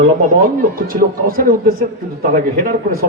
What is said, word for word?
লম্বা বল লক্ষ্য ছিল কাউসারের উদ্দেশ্যে, কিন্তু তার আগে হেডার করে